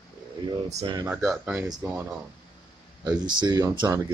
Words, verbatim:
You know what I'm saying? I got things going on. As you see, I'm trying to get